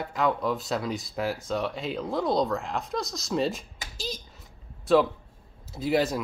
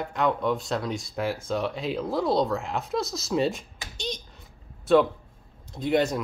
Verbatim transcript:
out of seventy spent, so hey, a little over half, just a smidge. So if you guys